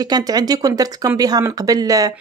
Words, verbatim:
كانت عندي كنت درت لكم بها من قبل